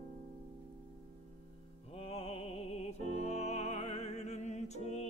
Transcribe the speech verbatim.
Auf einen Ton